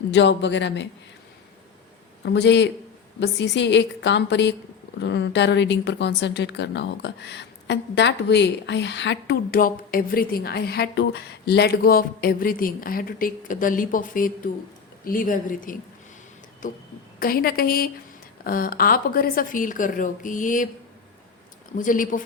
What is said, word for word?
Job वगैरह में। और मुझे बस इसी एक काम पर ही टैरो रीडिंग पर कॉन्सेंट्रेट करना होगा। And that way I had to drop everything, I had to let go of everything, I had to take the leap of faith to leave everything. तो कहीं ना कहीं आप अगर ऐसा फील कर रहे हो कि ये मुझे लीप ऑफ